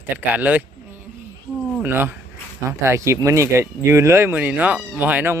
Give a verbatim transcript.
จัดการเลยเนาะเนาะถ่ายคลิปมื้อนี้ก็ยืนเลยมื้อนี้เนาะบ่ให้น้อง